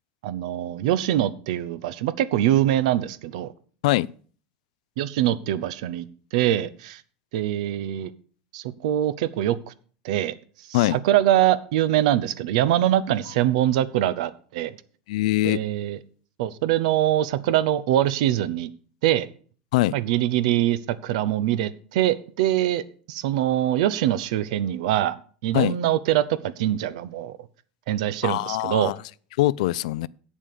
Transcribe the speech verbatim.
あの、吉野っていう場所、まあ、結構有名なんですけど、はい。吉野っていう場所に行って、で、そこ結構よくって、はい。桜が有名なんですけど、山の中に千本桜があって、えー、で、そう、それの桜の終わるシーズンに行って、まあ、はい。ギリギリ桜も見れて、で、その吉野周辺にはいはい。ろんなお寺とか神社がもう点在してるんですけああ、ど、確かに京都ですもんね。